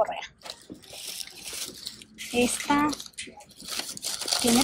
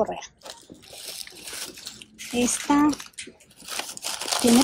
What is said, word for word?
correa. Esta tiene